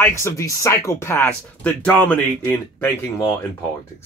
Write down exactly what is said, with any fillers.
likes of these psychopaths that dominate in banking, law, and politics.